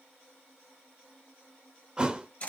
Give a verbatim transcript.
(no speech)